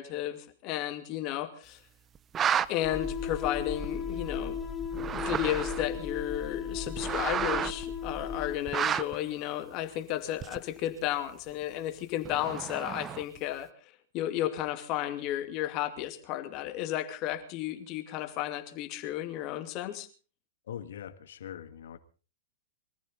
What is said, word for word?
and, you know, and providing, you know, videos that your subscribers are, are going to enjoy. You know, I think that's a that's a good balance, and and if you can balance that, I think uh, you'll you'll kind of find your your happiest part of that. Is that correct? Do you do you kind of find that to be true in your own sense? Oh yeah, for sure. You know,